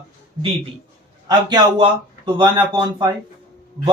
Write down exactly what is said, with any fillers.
D T. अब क्या हुआ, तो वन अपॉन फाइव